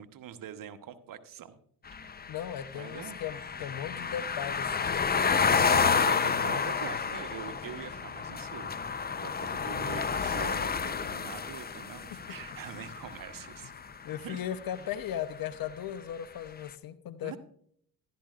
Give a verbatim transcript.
Muito uns desenhos complexão. Não, é tem uns que é, tem um monte de detalhes assim. Eu, eu ia falar mais isso. Nem começa isso. Eu ia ficar aperreado e gastar duas horas fazendo assim, quando é...